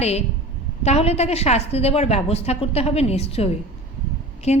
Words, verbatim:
তাহলে তাকে শাস্তি দেওয়ার ব্যবস্থা করতে হবে নিশ্চয়ই। কিন্তু